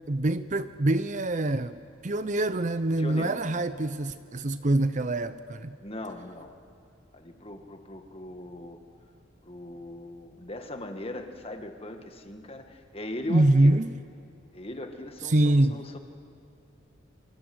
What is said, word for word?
bem, pre- bem é, pioneiro, né? Não era Pioneiro. hype essas, essas coisas naquela época, né? Não, não. Ali pro, pro, pro, pro, pro- dessa maneira, cyberpunk, assim, cara, é ele e o Akira. Uhum. Ele e o Akira são, são, são, Sim. são